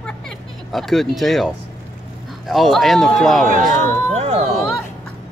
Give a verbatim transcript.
I couldn't tell. Oh, and the flowers. Wow.